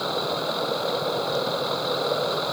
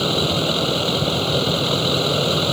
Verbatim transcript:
(no speech)